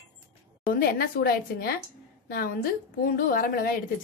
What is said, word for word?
வந்து எண்ணெய் சூடாயிடுச்சுங்க. நான் வந்து பூண்டு வரமிளகாய் எடுத்து